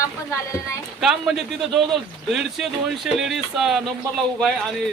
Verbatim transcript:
काम पण झालेलं नाही. काम म्हणजे तिथं जवळजवळ दीडशे दोनशे लेडीज नंबरला उभा आहे आणि